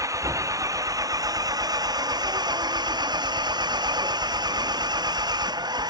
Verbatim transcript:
(no speech)